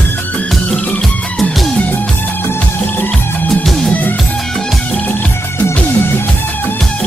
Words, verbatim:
(no speech)